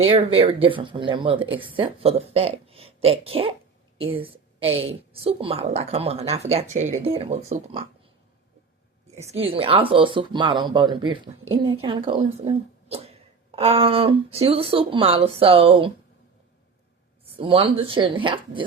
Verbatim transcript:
Very, very different from their mother, except for the fact that Kat is a supermodel like her mom. I forgot to tell you that Danny was a supermodel. Excuse me, also a supermodel on Bold and Beautiful. Isn't that kind of coincidental? Um, she was a supermodel, so one of the children have to